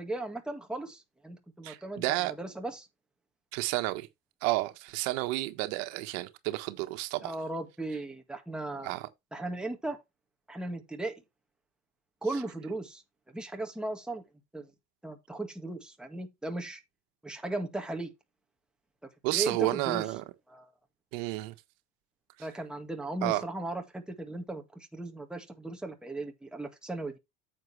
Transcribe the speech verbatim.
جاي عامة خالص يعني انت كنت معتمد على ده المدرسة بس؟ في ثانوي. اه في ثانوي بدأ، يعني كنت باخد دروس طبعا. يا ربي، ده احنا اه ده احنا من امتى؟ احنا من ابتدائي كله في دروس، مفيش حاجة اسمها اصلا انت انت ما بتاخدش دروس، فاهمني؟ ده مش مش حاجة متاحة ليك. انت في بص ابتدائي هو بتاخد انا دروس. مم. ده كان عندنا عمري اه الصراحة ما اعرف حتة اللي انت ما بتاخدش دروس، ما بدأش تاخد دروس الا في اعدادي دي الا في ثانوي دي.